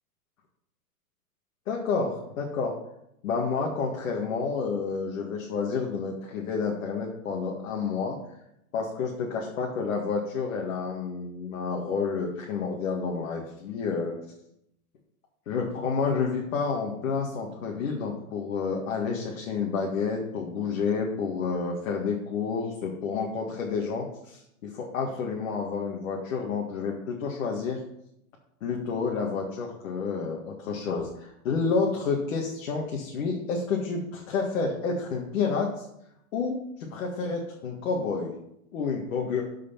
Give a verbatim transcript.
D'accord, d'accord. Bah moi, contrairement, euh, je vais choisir de me priver d'Internet pendant un mois parce que je te cache pas que la voiture, elle a un, un rôle primordial dans ma vie. Euh, je prends, moi, je vis pas en plein centre-ville, donc pour euh, aller chercher une baguette, pour bouger, pour euh, faire des courses, pour rencontrer des gens, il faut absolument avoir une voiture. Donc, je vais plutôt choisir plutôt la voiture que euh, autre chose. L'autre question qui suit, est-ce que tu préfères être une pirate ou tu préfères être une cow-boy ou une cow-girl?